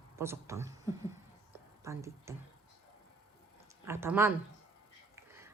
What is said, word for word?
бозоктоң бандиттің. Атаман